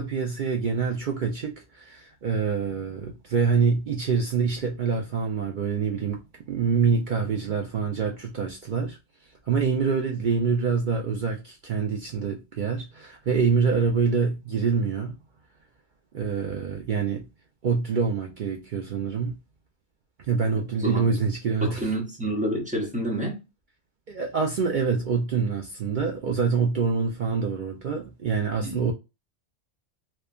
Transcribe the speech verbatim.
Piyasaya genel çok açık, eee, ve, hani, içerisinde işletmeler falan var. Böyle, ne bileyim, minik kahveciler falan cart curt açtılar. Ama Eymir öyle değil. Eymir biraz daha özerk, kendi içinde bir yer ve Eymir'e arabayla girilmiyor. Eee, yani ODTÜ'lü olmak gerekiyor sanırım. Ya ben O ODTÜ'lü değilim, o zaman yüzden hiç giremedim. ODTÜ'nün sınırları içerisinde mi? Eee, aslında evet, ODTÜ'nün aslında. O zaten ODTÜ ormanı falan da var orada. Yani aslında o